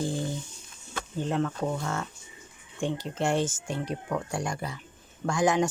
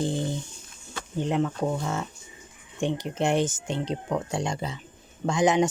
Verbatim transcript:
nila makuha. Thank you guys. Thank you po talaga. Bahala na